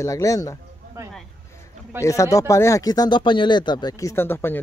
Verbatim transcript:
de la Glenda. Esas dos parejas, aquí están dos pañoletas, aquí están dos pañoletas.